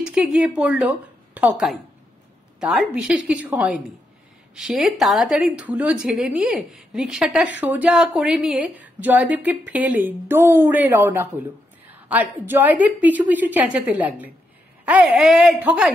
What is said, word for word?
ছিটকে গিয়ে পড়ল ঠকাই। তার বিশেষ কিছু হয়নি। সে তাড়াতাড়ি ধুলো ঝেড়ে নিয়ে রিক্সাটা সোজা করে নিয়ে জয়দেবকে ফেলেই দৌড়ে রওনা হলো। আর জয়দেব পিছু পিছু চেঁচাতে লাগলেন, এই ঠকাই